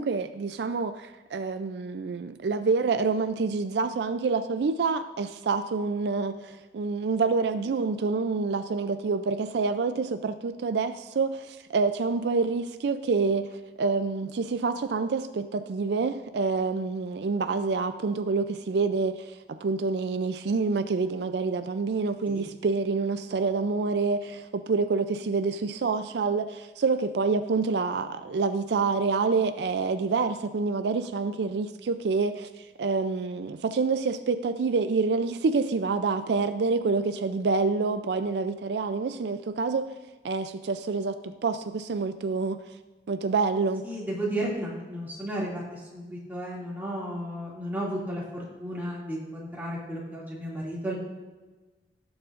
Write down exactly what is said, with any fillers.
Comunque, diciamo, ehm, l'aver romanticizzato anche la tua vita è stato un un un valore aggiunto, non un lato negativo, perché sai a volte, soprattutto adesso, ehm, c'è un po' il rischio che, ehm, ci si faccia tante aspettative, ehm, in base a, appunto, quello che si vede, appunto, nei nei film che vedi magari da bambino, quindi Sì. speri in una storia d'amore, oppure quello che si vede sui social, solo che poi, appunto, la la vita reale è diversa, quindi magari c'è anche il rischio che, ehm, facendosi aspettative irrealistiche si vada a perdere quello che c'è di bello poi nella vita reale. Invece nel tuo caso è successo l'esatto opposto, questo è molto molto bello. Sì, devo dire che non non sono arrivate subito, eh, non ho non ho avuto la fortuna di incontrare quello che oggi è mio marito al